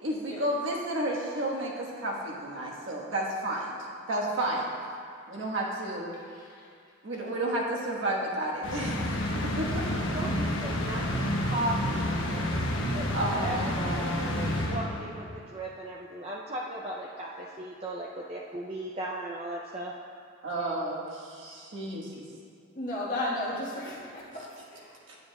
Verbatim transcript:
If we go visit her, she'll make us coffee tonight, so that's fine. That's fine. We don't have to, we don't, we don't have to survive without it. With the drip and everything. I'm talking about like cafecito, like with the cubita and all that stuff. Oh, Jesus. No, that, no, just